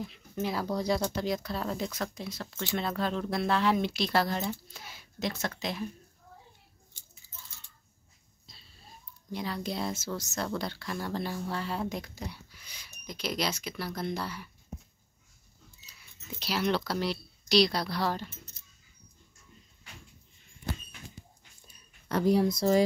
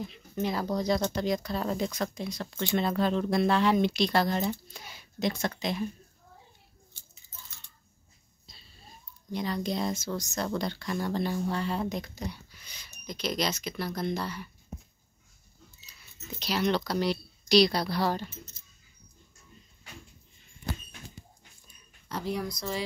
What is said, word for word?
मेरा बहुत ज़्यादा तबीयत ख़राब है, देख सकते हैं सब कुछ मेरा घर उर गंदा है, मिट्टी का घर है, देख सकते हैं मेरा गैस वो सब उधर खाना बना हुआ है, देखते हैं देखिए गैस कितना गंदा है। देखिए हम लोग का मिट्टी का घर। अभी हम सोए